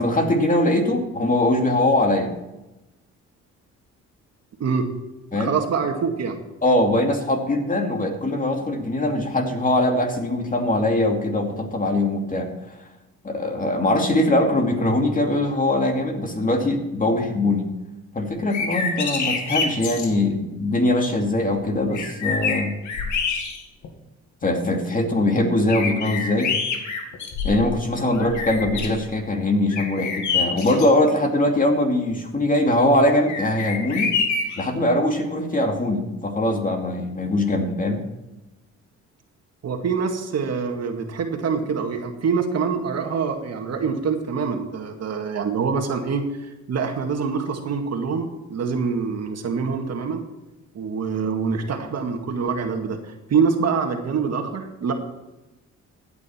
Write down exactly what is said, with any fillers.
فدخلت الجنينه ولقيته، هم ما بقوش بيهوهوا عليا. امم فاهم؟ خلاص بقى عرفوك يعني. اه بقينا اصحاب جدا، وبقت كل ما بدخل الجنينه مش حدش بيهوه عليا، بالعكس بيجوا بيتلموا عليا وكده وبطبطب عليهم وبتاع. آه، معرفش ليه في الاول كانوا بيكرهوني كده، بيقولوا هو عليا جامد، بس دلوقتي بقوا بيحبوني. فالفكره في ان هو انت ما تفهمش يعني الدنيا ماشيه ازاي او كده، بس آه، ف- ف- في حته ما بيحبوا ازاي وبيكرهوا ازاي. يعني أنا ما كنتش مثلا ضربت كلب قبل كده عشان كده كان يهمني يشموا ريحتي بتاع، وبرضه اوقات لحد دلوقتي اول ما بيشوفوني جاي بيهووا عليا جامد هيهاجموني، لحد ما يقربوا يشموا ريحتي يعرفوني، فخلاص بقى ما ما يجوش جنبي، فاهم؟ هو في ناس آه، بتحب تعمل كده قوي يعني. في ناس كمان آرائها يعني رأي مختلف تماما. ده, ده يعني هو مثلا ايه، لا احنا لازم نخلص منهم كلهم، لازم نسممهم تماما و- ونرتاح بقى من كل وجع القلب ده. في ناس بقى على الجانب الآخر لا،